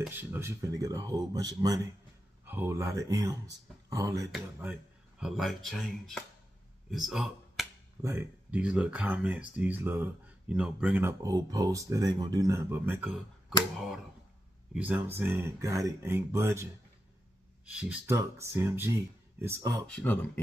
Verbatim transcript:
She know she finna get a whole bunch of money, a whole lot of M's, all that there. Like, her life change is up. Like, these little comments, these little, you know, bringing up old posts, that ain't gonna do nothing but make her go harder. You see what I'm saying? Gotti ain't budging. She stuck. C M G, it's up. She know them